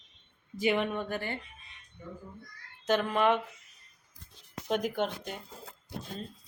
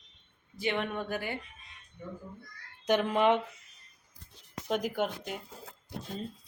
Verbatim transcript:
जेवण वगैरे तर मग कधी करते.